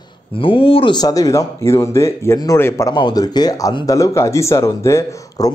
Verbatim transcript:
நூறு சதவீதம் இது வந்து என்னுடைய படமாக வந்திருக்கு. அந்த அளவுக்கு அஜித் சார் வந்து ரொம்ப